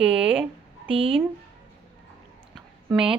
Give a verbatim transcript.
कि तीन में